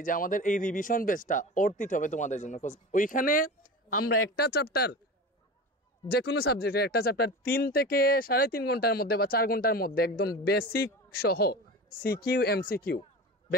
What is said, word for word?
যে আমাদের এই রিভিশন বেসটা অর্থিত হবে তোমাদের জন্য। ওইখানে আমরা একটা চ্যাপ্টার, যে কোনো সাবজেক্টের একটা চ্যাপ্টার তিন থেকে সাড়ে তিন ঘন্টার মধ্যে বা চার ঘন্টার মধ্যে একদম বেসিক সহ সিকিউ এমসিকিউ